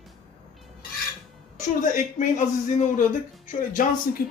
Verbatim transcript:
Şurada ekmeğin azizliğine uğradık. Şöyle Johnson's